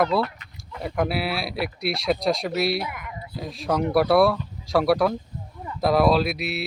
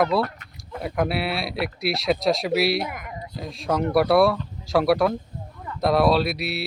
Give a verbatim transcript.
দেখাবো এখানে একটি স্বেচ্ছাসেবী সংগঠন সংগঠন তারা অলরেডি